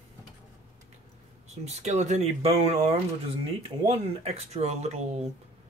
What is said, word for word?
Some skeleton-y bone arms, which is neat. One extra little